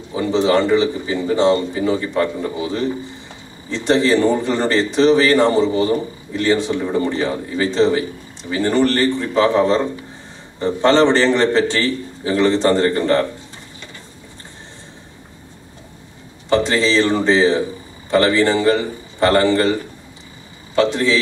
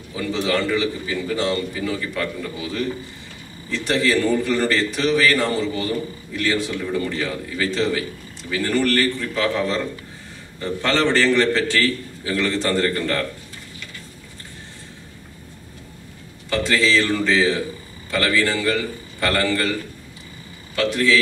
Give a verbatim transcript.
ஒன்பது ஆண்டுகளுக்கு பின்பு நாம் பின்னோக்கி பார்க்கின்ற போது இத்தகைய நூல்களினுடைய தேவையை நாம் ஒருபோதும் இல்லையென்று சொல்லிவிட முடியாது. இவை தேவை. இந்த நூலிலே குறிப்பாக அவர் பல விடயங்களை பற்றி எங்களுக்கு தந்திருக்கின்றார். பத்திரிகைகளுடைய பலவீனங்கள், பலங்கள், பத்திரிகை